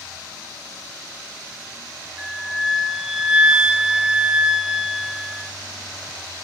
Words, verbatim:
(no speech)